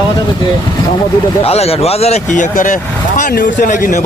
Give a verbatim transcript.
কালাঘাট বাজারে কি করে পানি উঠছে নাকি